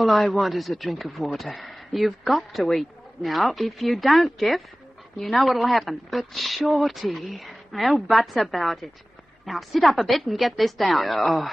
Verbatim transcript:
All I want is a drink of water. You've got to eat now. If you don't, Jeff, you know what'll happen. But, Shorty... No buts about it. Now, sit up a bit and get this down. Oh.